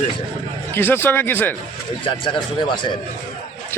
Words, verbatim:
কিসের সঙ্গে কিসের? ওই চার চাকার সঙ্গে বাসের।